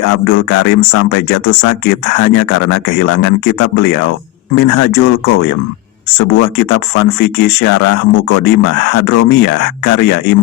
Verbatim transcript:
Abdul Karim sampai jatuh sakit hanya karena kehilangan kitab beliau, Minhajul Qawim, sebuah kitab fanfikih syarah Muqaddimah Hadromiyah karya Imam